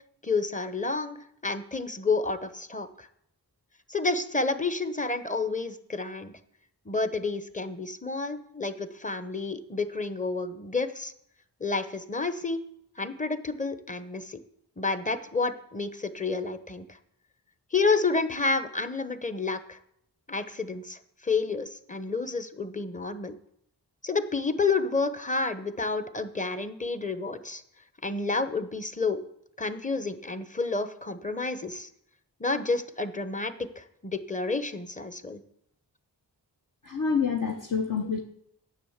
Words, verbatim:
Queues are long and things go out of stock. So the celebrations aren't always grand. Birthdays can be small, like with family bickering over gifts. Life is noisy, unpredictable, and messy. But that's what makes it real, I think. Heroes wouldn't have unlimited luck. Accidents, failures, and losses would be normal. So the people would work hard without a guaranteed rewards, and love would be slow, confusing, and full of compromises, not just a dramatic declarations as well. Oh, yeah, that's true completely.